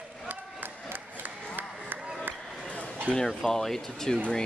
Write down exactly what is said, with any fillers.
Junior fall eight to two Green.